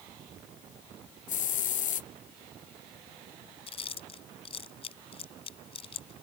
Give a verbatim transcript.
(no speech)